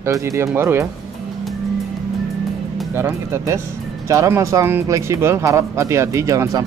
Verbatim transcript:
L C D yang baru ya. Sekarang kita tes cara masang fleksibel. Harap hati-hati, jangan sampai